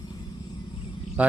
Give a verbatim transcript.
Bye.